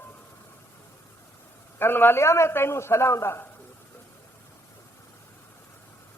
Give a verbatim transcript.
ਕਰਨ ਵਾਲਿਆ ਮੈਂ ਤੈਨੂੰ ਸਲਾਹ ਦਾ